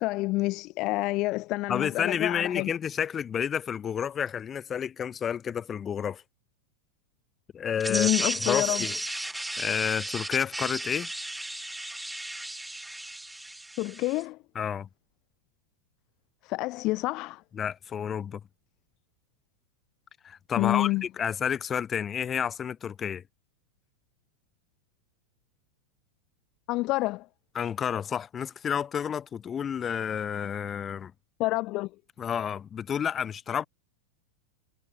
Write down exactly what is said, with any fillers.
طيب مش آه يا استنى طب انا استني، هسألك بقى بما على انك حاجة. انت شكلك بليدة في الجغرافيا، خليني اسالك كام سؤال كده في الجغرافيا. أه مم، استر يا رب. تعرفي أه تركيا في قارة ايه؟ تركيا اه. في آسيا صح؟ لا، في اوروبا. طب هقول مم. لك، هسالك سؤال تاني، ايه هي عاصمة تركيا؟ أنقرة. أنقرة صح. ناس كتير قوي بتغلط وتقول اه, طرابلس. آه بتقول لا مش طرابلس.